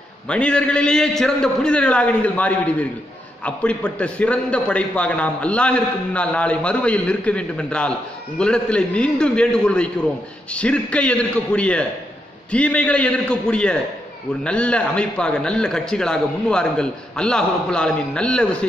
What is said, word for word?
மனிதர்களிலேயே சிறந்த புனிதர்களாக நீங்கள் மாறிவிடுவீர்கள். அப்படிப்பட்ட சிறந்த படைப்பாக நாம் அல்லாஹ்விற்கு முன்னால் நாளை மறுமையில் நிற்க வேண்டும் என்றால் உங்களிடத்தில் மீண்டும் வேண்டுகோள் வைக்கிறோம். ஷிர்க்கை எதிர்க்கக்கூடிய, தீமைகளை எதிர்க்கக்கூடிய ஒரு நல்ல அமைப்பாக, நல்ல கட்சிகளாக முன்வாருங்கள். அல்லாஹ் ரப்பல் ஆலமீன் நல்ல விஷயம்